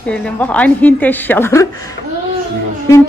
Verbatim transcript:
Gelin bak aynı Hint eşyaları. Hint